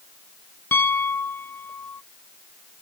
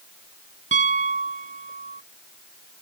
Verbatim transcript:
(no speech)